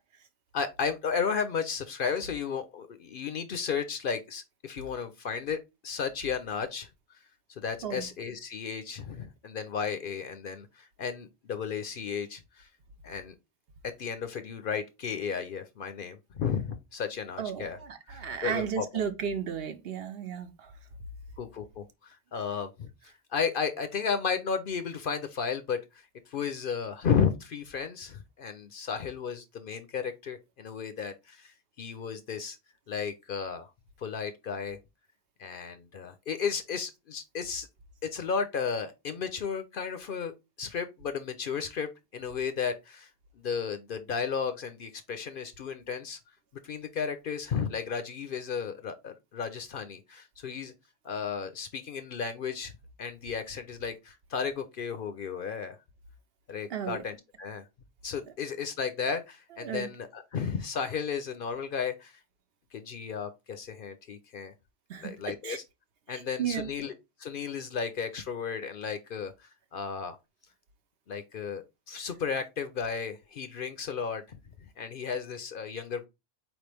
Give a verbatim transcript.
I, I I don't have much subscribers, so you won't- you need to search like s- if you want to find it, Satya Nach. So that's Oh, S A C H and then Y A and then N double A C H, and at the end of it you write K A I F, my name, Satya Nach oh, Kaf. So it I- will I'll pop just up. look into it. Yeah, yeah. Cool, cool, cool. Um, I, I I think I might not be able to find the file, but it was uh, three friends, and Sahil was the main character in a way that he was this like uh, polite guy, and uh, it, it's, it's it's it's it's a lot uh, immature kind of a script, but a mature script in a way that the the dialogues and the expression is too intense between the characters. Like Rajiv is a Ra- uh, Rajasthani, so he's uh, speaking in language, and the accent is like "Tare ko ke ho gayo hai, अरे का Oh, tension है." So it's, it's like that. And okay. then uh, Sahil is a normal guy कि जी आप कैसे हैं ठीक हैं, like, like this. And then Yeah. Sunil Sunil is like an extrovert and like a uh like a super active guy. He drinks a lot, and he has this uh, younger